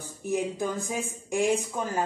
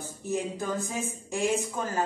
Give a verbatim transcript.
Y entonces es con la